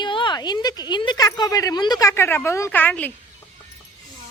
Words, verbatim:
ಹಿಂದಕ್ಕೆ ಹಿಂದಕ್ಕೆ ಹಾಕೋಬೇಡ್ರಿ, ಮುಂದಕ್ಕೆ ಹಾಕಡ್ರಿ, ಬಲೂನ್ ಕಾಣ್ಲಿ.